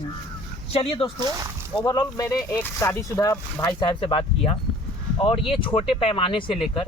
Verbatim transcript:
चलिए दोस्तों, ओवरऑल मैंने एक शादीशुदा भाई साहब से बात किया और ये छोटे पैमाने से लेकर